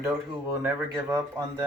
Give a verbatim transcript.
who will never give up on them.